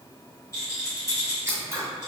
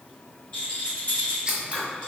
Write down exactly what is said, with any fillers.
(no speech)